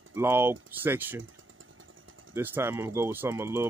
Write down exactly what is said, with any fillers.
log section. This time I'm gonna go with something a little